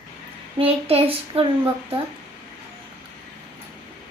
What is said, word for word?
मी एक टेस्ट करून बघतो.